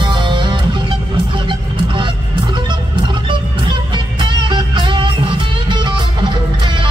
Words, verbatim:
(no speech)